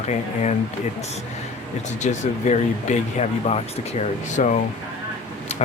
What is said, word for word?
and it's it's just a very big, heavy box to carry. So